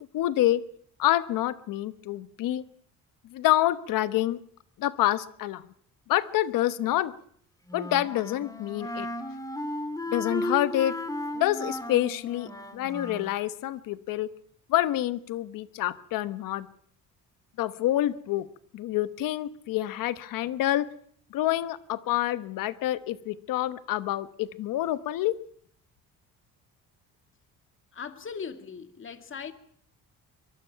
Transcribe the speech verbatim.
who they are not meant to be without dragging the past along. But that does not but that doesn't mean it doesn't hurt it does, especially when you realize some people were meant to be chapter, not the whole book. Do you think we had handled growing apart better if we talked about it more openly? Absolutely. Like side